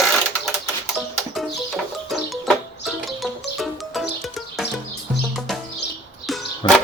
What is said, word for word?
(no speech)